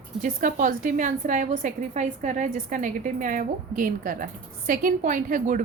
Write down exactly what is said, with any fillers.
जिसका पॉजिटिव में आंसर आया वो सेक्रीफाइस कर रहा है, जिसका नेगेटिव में आया वो गेन कर रहा है। सेकेंड पॉइंट है गुड